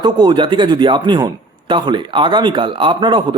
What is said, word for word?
জাতক ও জাতিকা যদি আপনি হন তাহলে আগামীকাল আপনারা হতে